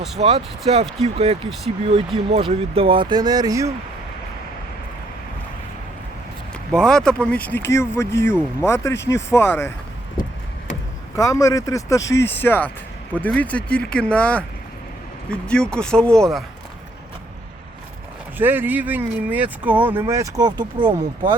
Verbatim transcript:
Сват. Ця автівка, як і всі бі вай ді, може віддавати енергію. Багато помічників водію, матричні фари, камери триста шістдесят. Подивіться тільки на відділку салона. Вже рівень німецького, німецького автопрому.